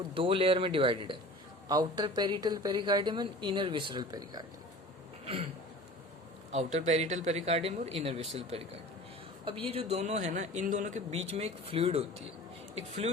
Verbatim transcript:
दो लेयर में डिवाइडेड है, outer parietal pericardium and inner visceral pericardium, outer parietal pericardium और इनर विसरल पेरिकार्डियम। अब ये जो दोनों है ना, इन दोनों के बीच में एक फ्लूइड होती है, एक फ्लूइड